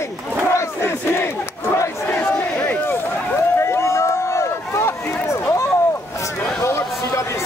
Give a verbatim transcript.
Christ is King! Christ is King!